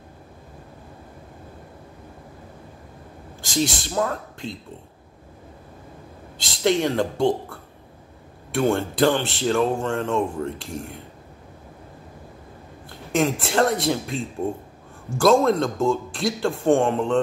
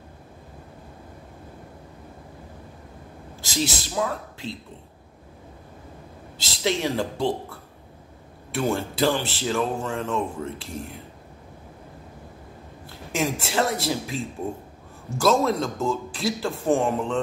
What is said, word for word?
See, smart people stay in the book doing dumb shit over and over again. Intelligent people go in the book, get the formula,